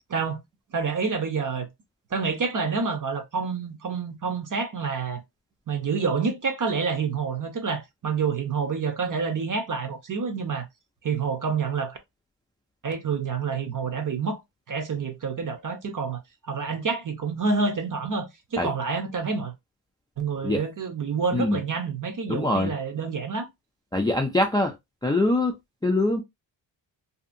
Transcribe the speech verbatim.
Tao tao để ý là bây giờ tao nghĩ chắc là nếu mà gọi là phong phong phong sát là mà dữ dội nhất chắc có lẽ là Hiền Hồ thôi, tức là mặc dù Hiền Hồ bây giờ có thể là đi hát lại một xíu ấy, nhưng mà Hiền Hồ công nhận là phải thừa nhận là Hiền Hồ đã bị mất cả sự nghiệp từ cái đợt đó, chứ còn mà hoặc là anh chắc thì cũng hơi hơi thỉnh thoảng thôi, chứ Tại còn lại tao thấy mọi người dạ. cứ bị quên rất là ừ, nhanh, mấy cái đúng vụ này rồi. là đơn giản lắm. Tại vì anh chắc á, cái lứa cái lứa